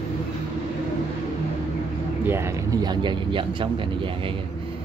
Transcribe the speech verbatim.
già dần dần dần dần sống cái này già cái